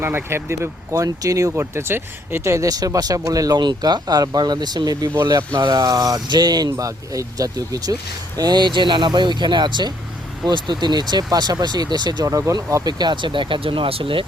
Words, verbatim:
নানা খ্যাপ দিবে কন্টিনিউ করতেছে। এটা এদেশের ভাষা বলে লঙ্কা, আর বাংলাদেশে মেবি বলে আপনারা জেন বা এই জাতীয় কিছু। এই যে নানা ভাই ওইখানে আছে, প্রস্তুতি নিচ্ছে। পাশাপাশি দেশের জনগণ অপেক্ষা আছে দেখার জন্য আসলে